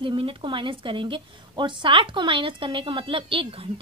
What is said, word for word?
इसलिए मिनट को माइनस करेंगे और साठ को माइनस करने का मतलब एक घंटे